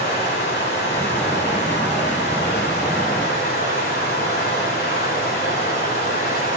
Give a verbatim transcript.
(no speech)